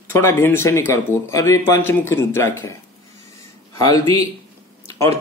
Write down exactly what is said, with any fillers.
थोड़ा भीमसेनी कर्पूर और ये पंचमुखी रुद्राक्ष है। हल्दी और